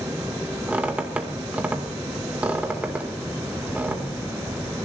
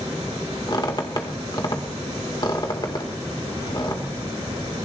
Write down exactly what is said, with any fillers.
(no speech)